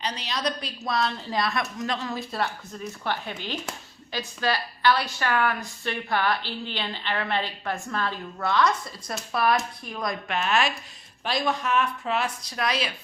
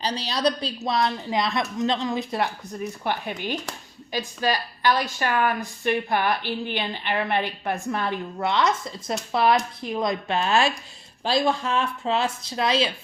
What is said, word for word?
And the other big one, now I'm not going to lift it up because it is quite heavy. It's the Alishan Super Indian Aromatic Basmati Rice. It's a five kilo bag. They were half price today at